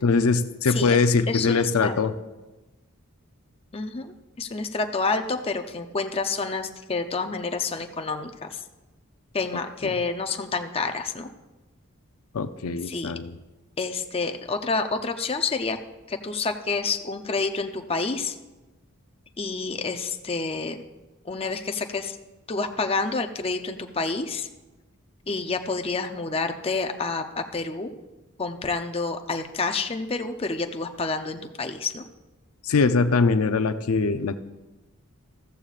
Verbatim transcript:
Entonces es- se puede Sí, decir que es es un el estrato. estrato, Ujú. Es un estrato alto, pero que encuentra zonas que de todas maneras son económicas, que, hay ma- Ok, que no son tan caras, ¿no? ok, está Sí. bien. Este, otra, otra opción sería que tú saques un crédito en tu país y este, una vez que saques, tú vas pagando el crédito en tu país y ya podrías mudarte a, a Perú comprando al cash en Perú, pero ya tú vas pagando en tu país, ¿no? Sí, esa también era la que, la